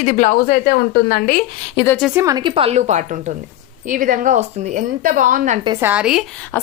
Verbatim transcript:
ఇది బ్లౌజ్ అయితే ఉంటుందండి. ఇది వచ్చేసి మనకి పళ్ళు పాటు ఉంటుంది. ఈ విధంగా వస్తుంది. ఎంత బాగుందంటే శారీ